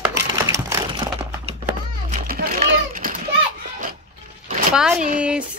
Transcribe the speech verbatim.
Come here. Paris.